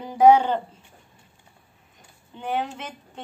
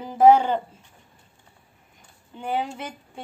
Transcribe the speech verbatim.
Neem with